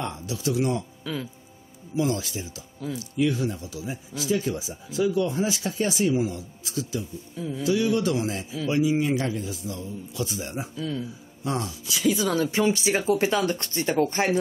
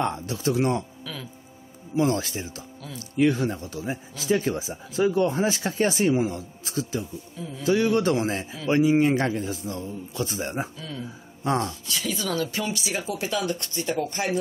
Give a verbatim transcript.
あ独特のものをしてるというふうなことをね、うん、しておけばさ、うん、そういうこう話しかけやすいものを作っておく、うん、ということもね、うん、これ人間関係の一つのコツだよな。うん、ああいつものピョン吉がこうペタンとくっついたこう